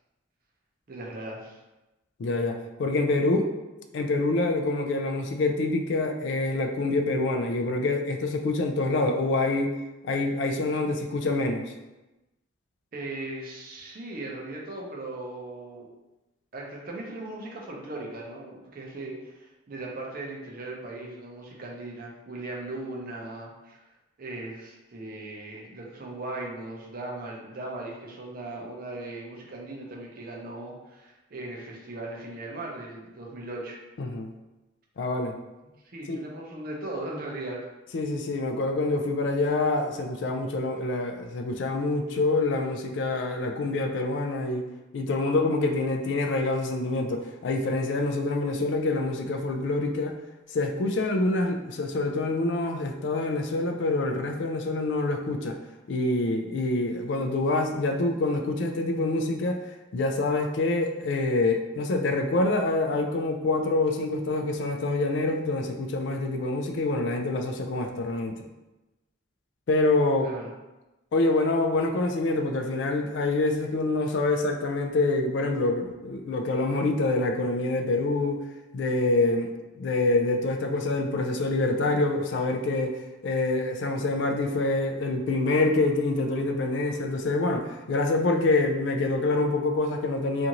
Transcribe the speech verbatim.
la verdad. Ya, ya. Porque en Perú, en Perú la, como que la música típica es la cumbia peruana. Yo creo que esto se escucha en todos lados. O hay, hay, hay zonas donde se escucha menos. Eh, sí, en realidad todo, pero ah, t- también tenemos música folclórica, ¿no? Que es de, de la parte del interior del país, ¿no? Música andina, William Luna, este, lo que son huaynos, Damar, Damaris, que son una, una de música andina también que ganó en el Festival de Viña del Mar del dos mil ocho. Ujú. Ah, vale. Sí, Sí, tenemos un de todo en realidad. sí, sí, sí. Me acuerdo cuando fui para allá se escuchaba mucho la, la- se escuchaba mucho la música, la cumbia peruana y, y todo el mundo como que tiene, tiene arraigado ese sentimiento. A diferencia de nosotros en Venezuela, que la música folclórica se escucha en algunas, o sea, sobre todo en algunos estados de Venezuela, pero el resto de Venezuela no lo escucha. Y, y cuando tú vas, ya tú cuando escuchas este tipo de música, ya sabes que, eh, no sé, te recuerda, hay hay como cuatro o cinco estados que son estados llaneros donde se escucha más este tipo de música y bueno, la gente lo asocia con esto realmente. Pero, Claro. oye, bueno, buenos conocimientos porque al final hay veces que uno no sabe exactamente, por ejemplo, lo que hablamos ahorita de la economía de Perú, de, de, de toda esta cosa del proceso libertario, saber que eh, San José de Martí fue el primer que intentó la independencia. Entonces, bueno, gracias porque me quedó claro un poco cosas que no tenía.